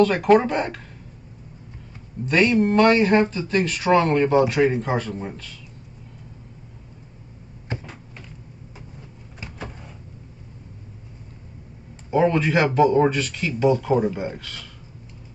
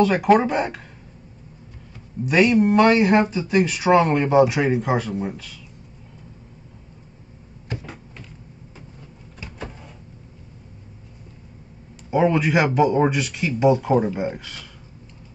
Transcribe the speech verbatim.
at quarterback, they might have to think strongly about trading Carson Wentz. Or would you have both, or just keep both quarterbacks?